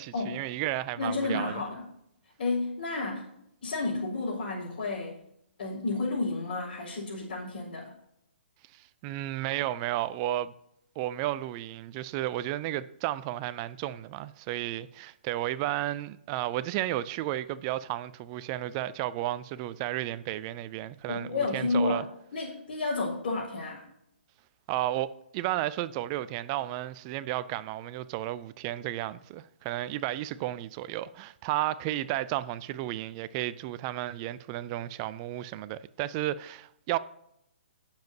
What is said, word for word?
起去，因为一个人还蛮无那真的聊的。蛮好的。哎，那像你徒步的话，你会，呃，你会露营吗？还是就是当天的？嗯，没有没有，我我没有露营，就是我觉得那个帐篷还蛮重的嘛，所以对我一般呃，我之前有去过一个比较长的徒步线路在，叫国王之路，在瑞典北边那边，可能五我我有天走了。听过，那那个要走多少天啊？啊、我一般来说是走六天，但我们时间比较赶嘛，我们就走了五天这个样子，可能一百一十公里左右。他可以带帐篷去露营，也可以住他们沿途的那种小木屋什么的，但是要